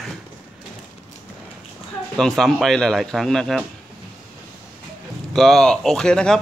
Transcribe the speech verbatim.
ต้องซ้ำไปหลายๆครั้งนะครับก็โอเคนะครับ